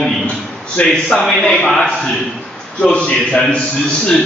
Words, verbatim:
所以上面那把尺就写成十四